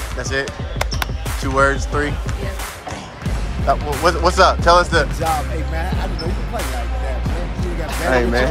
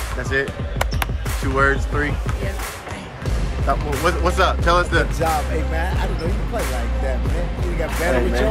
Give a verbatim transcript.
That's it? Two words, three? Yes. Uh, what, what's up? Tell us the... Good job. Hey, man, I didn't know you play like that, man. You got better hey, with man. your